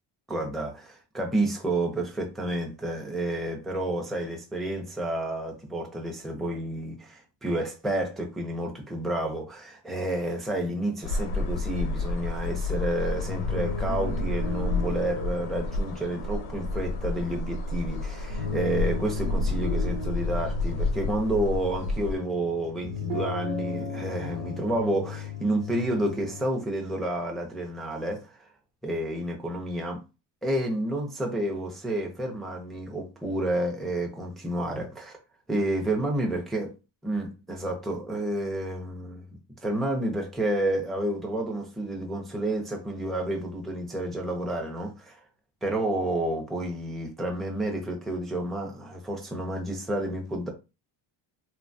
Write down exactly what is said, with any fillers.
Guarda, capisco perfettamente, eh, però sai, l'esperienza ti porta ad essere poi più esperto e quindi molto più bravo. Eh, sai, l'inizio è sempre così, bisogna essere sempre cauti e non voler raggiungere troppo in fretta degli obiettivi. Eh, questo è il consiglio che sento di darti, perché quando anch'io avevo ventidue anni, eh, mi trovavo in un periodo che stavo finendo la la triennale eh, in economia e non sapevo se fermarmi oppure eh, continuare. E fermarmi perché, mm, esatto, ehm, fermarmi perché avevo trovato uno studio di consulenza, quindi avrei potuto iniziare già a lavorare, no? Però poi tra me e me riflettevo, dicevo, ma forse una magistrale mi può dare.